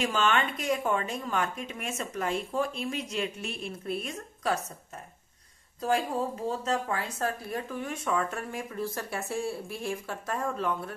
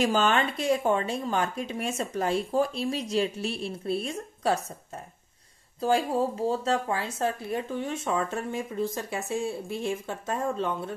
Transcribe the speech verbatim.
Demand के according market में supply को इमीडिएटली इंक्रीज कर सकता है। तो I hope both the points are clear to you. Short run में प्रोड्यूसर कैसे बिहेव करता है और लॉन्ग रन